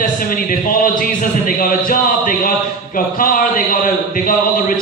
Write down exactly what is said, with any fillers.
testimony. They followed Jesus and they got a job, they got, got a car, they got a, they got all the rich